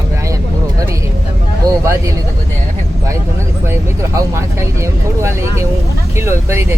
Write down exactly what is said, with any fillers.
આપણે અહીંયા પૂરો કરી બહુ બાજી લીધું બધા ભાઈ તો નથી ભાઈ મિત્રો હાવ માછ ખાઈ જાય એમ થોડું હાલે કે હું ખીલો કરી દે